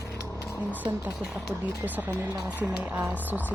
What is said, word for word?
Minsan takot ako dito sa kanila kasi may aso